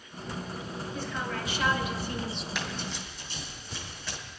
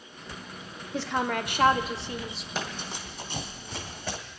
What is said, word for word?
His comrades shouted to see him.